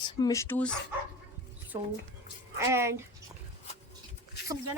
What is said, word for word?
Mishtus. So and some